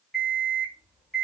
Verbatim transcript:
(no speech)